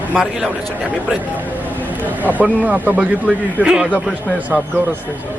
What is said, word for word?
मार्गी लावण्यासाठी आम्ही प्रयत्न. आपण आता बघितलं की इथे ताजा प्रश्न आहे सापगाव रस्त्याचा.